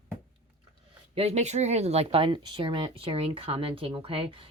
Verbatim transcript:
You guys make sure you hit the like button, share, sharing, commenting, okay?